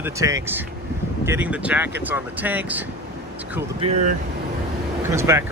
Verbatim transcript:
The tanks, getting the jackets on the tanks to cool the beer, comes back